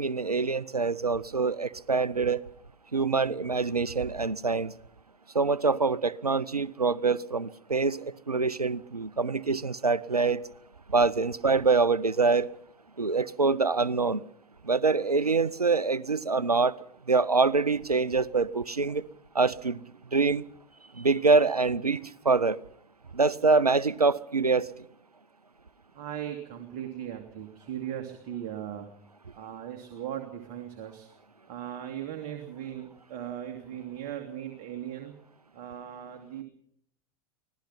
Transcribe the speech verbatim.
in aliens has also expanded human imagination and science. So much of our technology progress from space exploration to communication satellites was inspired by our desire to explore the unknown. Whether aliens uh, exist or not, they are already changed us by pushing us to dream bigger and reach further. That's the magic of curiosity. I completely agree. Curiosity uh, uh, is what defines us. Uh, even if we uh, if we near meet alien, uh, the